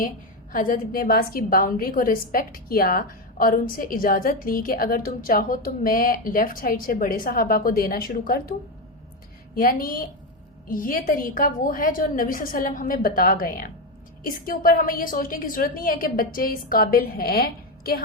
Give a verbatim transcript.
हज़रत इब्न अब्बास की बाउंड्री को रिस्पेक्ट किया और उनसे इजाज़त ली कि अगर तुम चाहो तो मैं लेफ़्ट साइड से बड़े सहाबा को देना शुरू कर दूँ। यानी ये तरीका वो है जो नबी सल्लल्लाहु अलैहि वसल्लम हमें बता गए हैं। इसके ऊपर हमें ये सोचने की ज़रूरत नहीं है कि बच्चे इस काबिल हैं